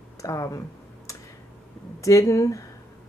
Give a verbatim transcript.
um, didn't